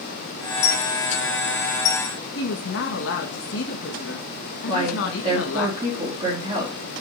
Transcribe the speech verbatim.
He was not allowed to see the prisoner. Why? Not even there are four people, according to health.